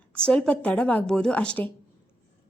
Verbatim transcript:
ಸ್ವಲ್ಪ ತಡವಾಗ್ಬೋದು ಅಷ್ಟೇ.